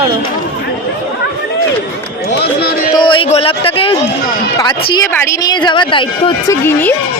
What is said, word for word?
তো এই গোলাপটাকে বাঁচিয়ে বাড়ি নিয়ে যাওয়ার দায়িত্ব হচ্ছে গিনির।